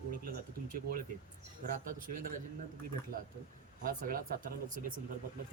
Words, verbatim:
ओळखलं जातं, तुमची एक ओळख आहे. तर आता शिवेंद्रराजेंना तुम्ही भेटला तर हा सगळा सातारा लोकसभेसंदर्भातला